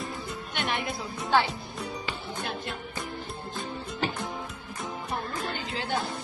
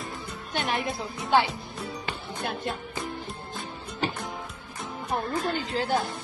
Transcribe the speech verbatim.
再拿一个手提袋子，像这样。好，如果你觉得